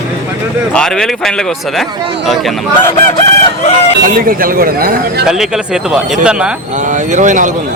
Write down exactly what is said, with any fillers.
ఆరు వేలకి ఫైనల్గా వస్తుందా? ఓకే అన్న. కల్లికల్ తెల్లగూడనా? కల్లికల్ సేతువా? ఎంతన్నా? ఇరవై నాలుగు